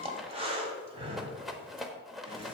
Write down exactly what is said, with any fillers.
(no speech)